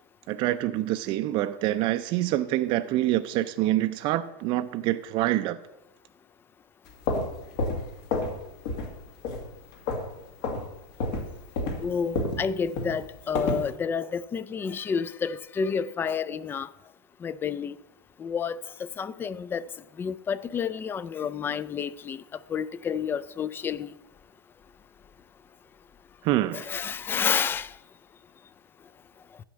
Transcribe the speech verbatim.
I try to do the same, but then I see something that really upsets me, and it's hard not to get riled up. Oh, I get that. Uh, there are definitely issues that stir a fire in uh, my belly. What's uh, something that's been particularly on your mind lately, uh, politically or socially? Hmm.